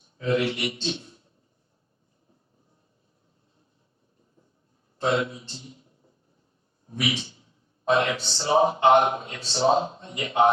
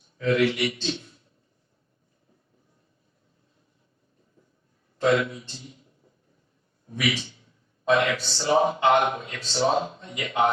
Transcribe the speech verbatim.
relative permittivity और epsilon R को epsilon ये आर